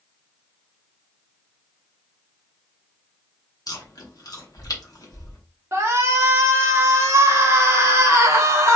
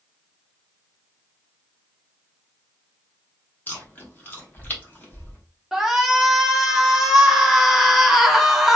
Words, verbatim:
(no speech)